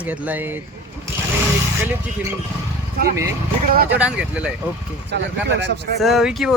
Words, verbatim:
घेतलाय आणि कलिपची theme theme आहे, त्याचा डान्स घेतलेला आहे. ओके, चला विकी